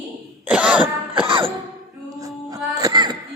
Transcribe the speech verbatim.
Satu, dua,